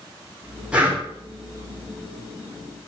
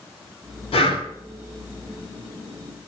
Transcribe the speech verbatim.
(no speech)